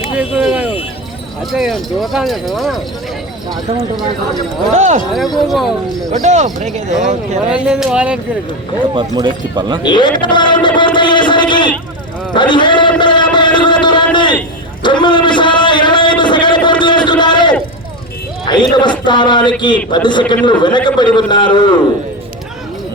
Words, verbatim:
పదమూడు వేసి తిప్పాలనా ఐదవ స్థానానికి పది సెకండ్లు వెనకబడి ఉన్నారు.